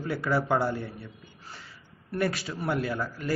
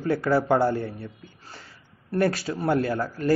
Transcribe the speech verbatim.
ఎక్కడ పడాలి అని చెప్పి. నెక్స్ట్ మళ్ళీ అలా